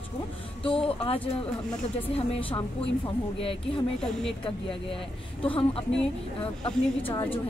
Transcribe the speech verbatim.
को। तो आज मतलब जैसे हमें शाम को इन्फॉर्म हो गया है कि हमें टर्मिनेट कर दिया गया है, तो हम अपने अपने विचार जो है